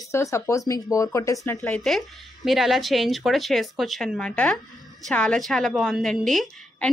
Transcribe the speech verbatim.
So suppose మీకు bore కొట్టేసినట్లయితే మీరు అలా చేంజ్ కూడా చేసుకోవచ్చు అనమాట. చాలా చాలా బాగుందండి. అండ్